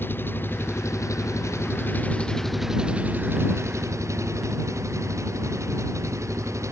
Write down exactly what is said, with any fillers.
(no speech)